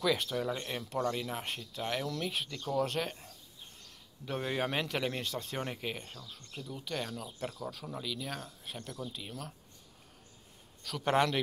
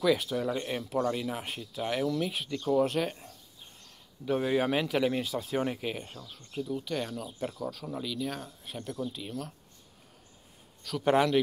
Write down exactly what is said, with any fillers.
Questo è, la, è un po' la rinascita, è un mix di cose dove ovviamente le amministrazioni che sono succedute hanno percorso una linea sempre continua, superando i